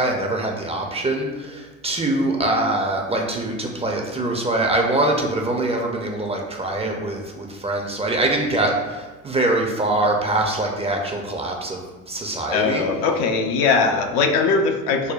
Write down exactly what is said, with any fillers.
I never had the option to uh, like to to play it through, so I, I wanted to, but I've only ever been able to like try it with with friends. So I, I didn't get very far past like the actual collapse of society. Oh, okay, yeah. Like I remember the I played.